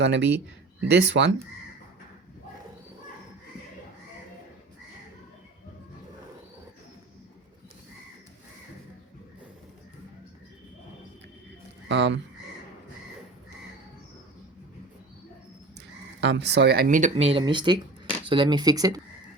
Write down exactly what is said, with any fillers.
going to be this one. Um, I'm sorry, I made, made a mistake. So let me fix it.